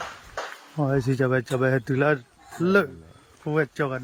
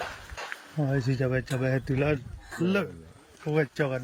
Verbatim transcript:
ဟောစီကြပဲကြပဲတူလာလက်ဝဲကြောက်